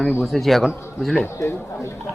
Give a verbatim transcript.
আমি বসেছি এখন, বুঝলে।